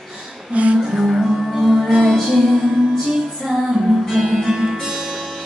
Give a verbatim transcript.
来头来见几苍白。